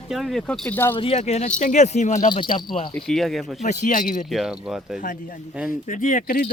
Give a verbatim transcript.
ਬੱਚਾ ਵੀ ਵੇਖੋ ਕਿੱਦਾਂ ਵਧੀਆ ਕਿਸੇ ਨੇ ਚੰਗੇ ਸੀਮਨ ਦਾ ਬੱਚਾ ਪਵਾ ਇਹ ਕੀ ਆ ਗਿਆ ਪੁੱਛ ਮੱਛੀ ਆ ਗਈ ਵੀਰ ਜੀ ਕੀ ਬਾਤ ਹੈ ਜੀ ਹਾਂਜੀ ਹਾਂਜੀ ਵੀਰ ਜੀ ਇੱਕ ਨਹੀਂ